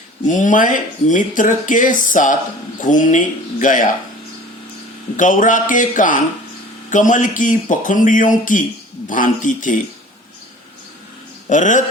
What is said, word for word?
मैं मित्र के साथ घूमने गया। गौरा के कान कमल की पखुंडियों की भांति थे। रथ